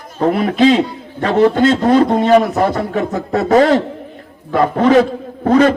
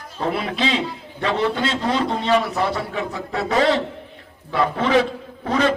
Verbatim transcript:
तो उनकी जब उतनी दूर दुनिया में शासन कर सकते थे पूरे पूरे